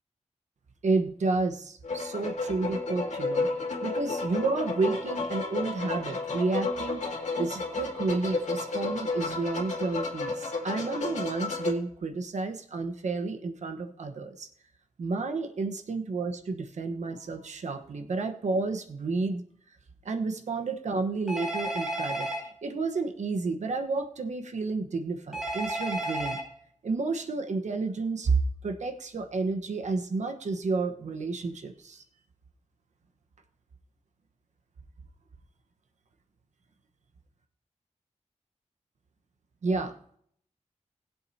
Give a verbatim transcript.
It does, so truly put, you know, because you are breaking an old habit. Reacting is quick relief, responding is long term peace. I remember once being criticized unfairly in front of others. My instinct was to defend myself sharply, but I paused, breathed, and responded calmly later in private. It wasn't easy, but I walked away feeling dignified instead of drained. Emotional intelligence protects your energy as much as your relationships. Yeah,